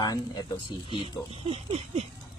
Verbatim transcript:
Ito si Tito.